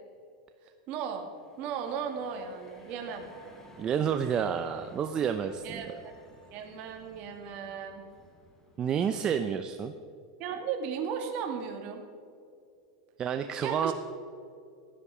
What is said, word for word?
No, no, no, no yani yemem. Yenur ya. Nasıl yemezsin be? Yemem, yemem, yemem. Neyini sevmiyorsun? Ya ne bileyim hoşlanmıyorum. Yani Yani kıvam